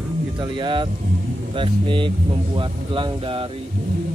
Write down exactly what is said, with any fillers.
Kita lihat teknik membuat gelang dari